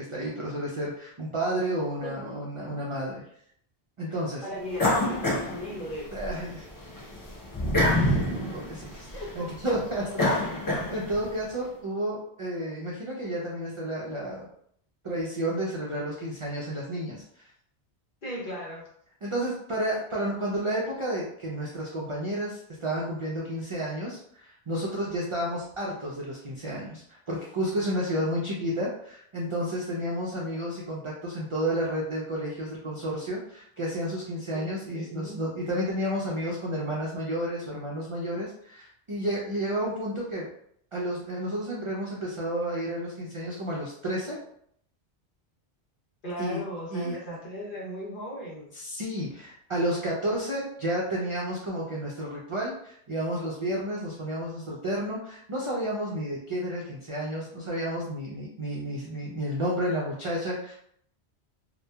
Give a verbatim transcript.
está ahí, pero suele ser un padre o una, una, una madre. Entonces, en todo caso, hubo, eh, imagino que ya también está la, la tradición de celebrar los quince años en las niñas. Sí, claro. Entonces, para, para cuando la época de que nuestras compañeras estaban cumpliendo quince años, nosotros ya estábamos hartos de los quince años, porque Cusco es una ciudad muy chiquita, entonces teníamos amigos y contactos en toda la red de colegios del consorcio que hacían sus quince años y, nos, nos, y también teníamos amigos con hermanas mayores o hermanos mayores y, lleg, y llegaba un punto que a los, nosotros siempre hemos empezado a ir a los quince años como a los trece. Claro, y, o sea, y, empezaste desde muy joven. Sí, a los catorce ya teníamos como que nuestro ritual, íbamos los viernes, nos poníamos nuestro terno, no sabíamos ni de quién era el quince años, no sabíamos ni, ni, ni, ni, ni el nombre de la muchacha,